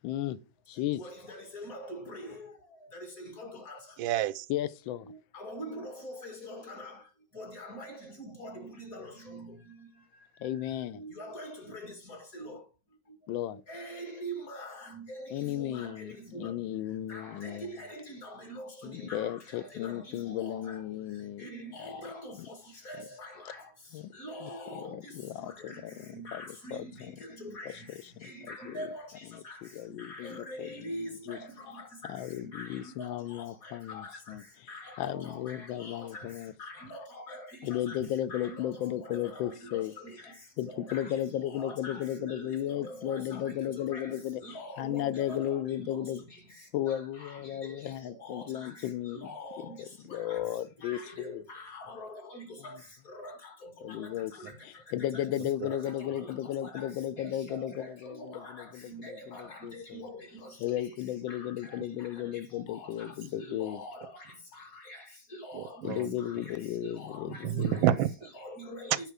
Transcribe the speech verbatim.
Mm, Jesus. But if there is a man to pray, there is a God to answer. Yes. Yes, Lord. Our weapon of warfare is not carnal, but they are mighty through God, the pulling down of stronghold. Amen. You are going to pray this morning. Say, Lord. Lord. Any man, any, any man, any evil man, taking anything that belongs to the earth, taking anything belonging in order to frustrate my life. Lord, this morning, as we begin to pray, in the name of Jesus, I release my promises. I release my promises. I release my promises. Yes, another glory, whoever has belonged to me, Lord, this way. Lord,